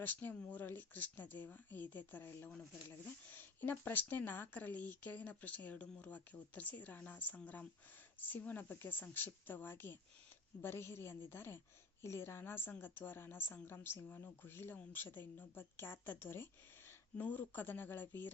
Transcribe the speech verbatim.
ಪ್ರಶ್ನೆ ಮೂರರಲ್ಲಿ ಕೃಷ್ಣದೇವ ಇದೇ ಥರ ಎಲ್ಲವನ್ನು ಬರೆಯಲಾಗಿದೆ. ಇನ್ನು ಪ್ರಶ್ನೆ ನಾಲ್ಕರಲ್ಲಿ ಈ ಕೆಳಗಿನ ಪ್ರಶ್ನೆ ಎರಡು ಮೂರು ವಾಕ್ಯ ಉತ್ತರಿಸಿ. ರಾಣಾ ಸಂಗ್ರಾಮ್ ಸಿಂಹನ ಬಗ್ಗೆ ಸಂಕ್ಷಿಪ್ತವಾಗಿ ಬರೆಯಿರಿ ಎಂದಿದ್ದಾರೆ. ಇಲ್ಲಿ ರಾಣಾ ಸಂಗ್ ಅಥವಾ ರಾಣಾ ಸಂಗ್ರಾಮ್ ಸಿಂಹನು ಗುಹಿಲ ವಂಶದ ಇನ್ನೊಬ್ಬ ಖ್ಯಾತ ದೊರೆ, ನೂರು ಕದನಗಳ ವೀರ